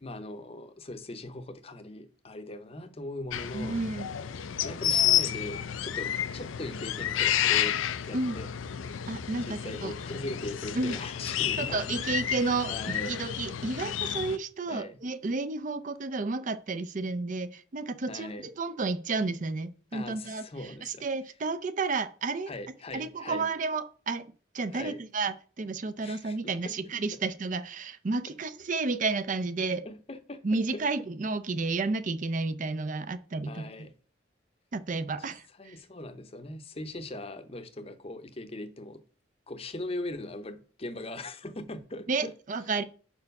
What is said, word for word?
まあ、あの、そういう推進方法ってかなりありだよなと思うものの、うん、やっぱり社内でちょっと、ちょっとイケイケな人がそれをやって、うん、あ、なんかちょっと、ちょっとイケイケの時々、意外とそういう人、はい、上に報告がうまかったりするんで、なんか途中でトントンいっちゃうんですよね。トントントン。そして、蓋開けたら、あれ、はい、あれ、ここもあれも、はい、あれ、じゃあ誰かが、はい、例えば翔太郎さんみたいなしっかりした人が巻き返せみたいな感じで短い納期でやんなきゃいけないみたいのがあったりとか、はい、例えば実際そうなんですよね。推進者の人がこうイケイケで言ってもこう日の目を見るのはやっぱり現場がね、わかる。